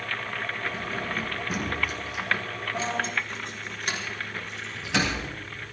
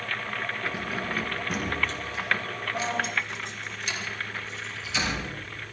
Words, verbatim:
(no speech)